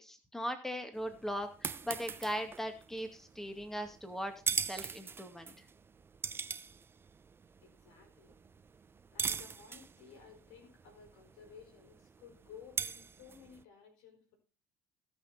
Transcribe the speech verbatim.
It's not a roadblock, but a guide that keeps steering us towards the self improvement. Exactly. And uh, honestly, I think our conservations could go in so many directions for